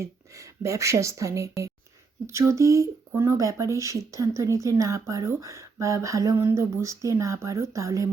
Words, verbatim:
ব্যবসা স্থানে। যদি কোনো ব্যাপারে সিদ্ধান্ত নিতে না পারো বা ভালো মন্দ বুঝতে না পারো তাহলে